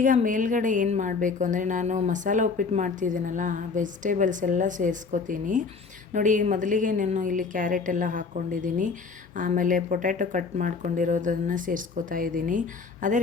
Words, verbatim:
ಈಗ ಮೇಲ್ಗಡೆ ಏನು ಮಾಡಬೇಕು ಅಂದರೆ ನಾನು ಮಸಾಲ ಉಪ್ಪಿಟ್ಟು ಮಾಡ್ತಿದ್ದೀನಲ್ಲ, ವೆಜಿಟೇಬಲ್ಸ್ ಎಲ್ಲ ಸೇರಿಸ್ಕೊತೀನಿ ನೋಡಿ. ಮೊದಲಿಗೆ ನಾನು ಇಲ್ಲಿ ಕ್ಯಾರೆಟ್ ಎಲ್ಲ ಹಾಕ್ಕೊಂಡಿದ್ದೀನಿ, ಆಮೇಲೆ ಪೊಟ್ಯಾಟೊ ಕಟ್ ಮಾಡ್ಕೊಂಡಿರೋದನ್ನು ಸೇರಿಸ್ಕೊತಾ ಇದ್ದೀನಿ. ಅದೇ